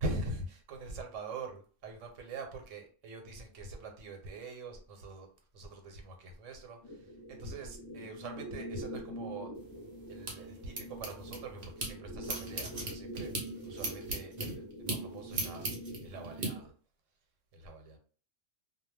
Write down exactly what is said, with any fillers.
con El Salvador hay una pelea porque ellos dicen que este platillo es de ellos, nosotros, nosotros decimos que es nuestro. Entonces, eh, usualmente eso no es como el, el típico para nosotros, porque siempre está esa pelea. Siempre, usualmente, el, el más famoso es la, es la baleada. Es la baleada.